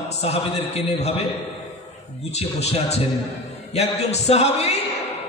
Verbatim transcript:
সাহাবীদেরকে নিয়ে ভাবে গুছিয়ে বসে আছেন। একজন সাহাবী